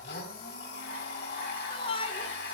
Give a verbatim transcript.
(no speech)